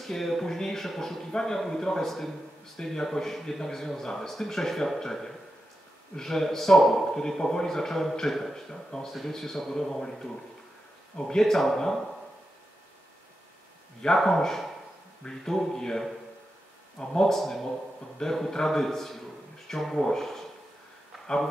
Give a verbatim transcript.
Wszystkie późniejsze poszukiwania były trochę z tym, z tym jakoś jednak związane, z tym przeświadczeniem, że Sobór, który powoli zacząłem czytać, tak, konstytucję soborową liturgii, obiecał nam jakąś liturgię o mocnym oddechu tradycji również, ciągłości, aby